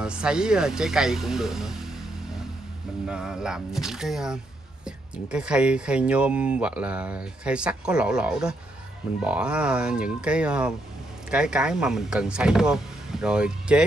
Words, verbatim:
sấy trái cây cũng được nữa. Mình làm những cái những cái khay khay nhôm hoặc là khay sắt có lỗ lỗ đó, mình bỏ những cái cái cái mà mình cần sấy vô rồi chế